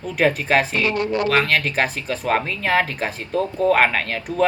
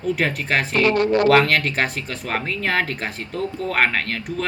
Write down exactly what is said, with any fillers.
Udah dikasih uangnya, dikasih ke suaminya, dikasih toko, anaknya dua,